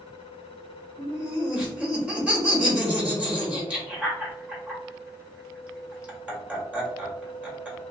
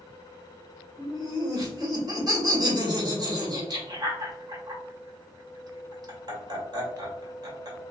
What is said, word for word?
(no speech)